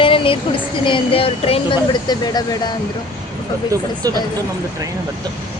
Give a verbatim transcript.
ನೀರು ಕುಡಿಸ್ತೀನಿ ಅಂದೆ, ಅವ್ರು ಟ್ರೈನ್ ಬಂದ್ಬಿಡುತ್ತೆ ಬೇಡ ಬೇಡ ಅಂದರು. ನಮ್ಮದು ಟ್ರೈನ್ ಬಂತು.